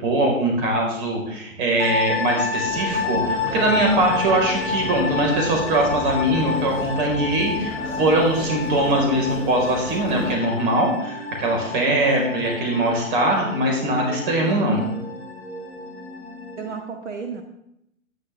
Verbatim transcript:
ou algum caso é, mais específico? Porque da minha parte eu acho que, bom, pelo menos pessoas próximas a mim, o que eu acompanhei, foram sintomas mesmo pós-vacina, né, o que é normal, aquela febre, aquele mal-estar, mas nada extremo não. Eu não acompanhei, não.